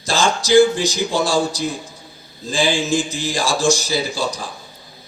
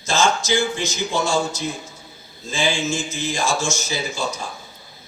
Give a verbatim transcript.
তার চেয়েও বেশি বলা উচিত ন্যায় নীতি আদর্শের কথা।